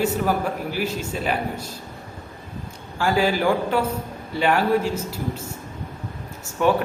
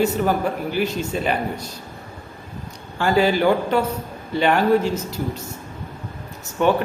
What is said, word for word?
Please remember, English is a language, and a lot of language institutes spoken